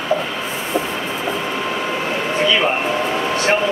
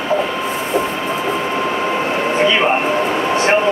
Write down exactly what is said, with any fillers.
次は